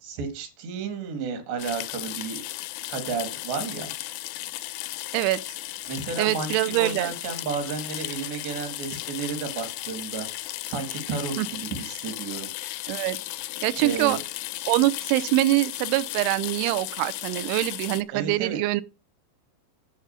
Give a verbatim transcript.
seçtiğinle alakalı bir kader var ya. Evet. Mesela Evet, biraz Munchkin öyle. oynarken bazen böyle elime gelen desteleri de baktığımda sanki tarot Hıh. gibi hissediyorum. Evet. Ya, çünkü o Eee onu seçmeni sebep veren niye o kart? Hani, öyle bir, hani, Evet, kaderi evet. yön